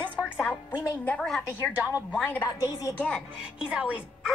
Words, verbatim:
this works out, we may never have to hear Donald whine about Daisy again. He's always